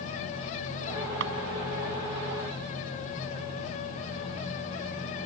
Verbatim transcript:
(no speech)